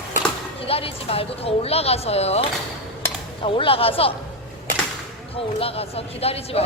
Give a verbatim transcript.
기다리지 말고 더 올라가서요. 자, 올라가서 더 올라가서 기다리지 말고